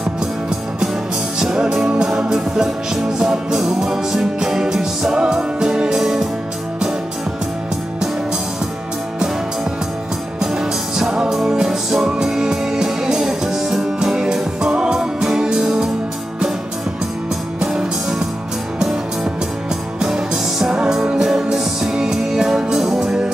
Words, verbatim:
Turning on reflections of the ones who gave you something. Towering so near, disappear from view. The sound and the sea and the wind.